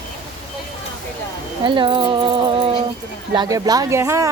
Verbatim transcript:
Hello! Vlogger, vlogger, ha?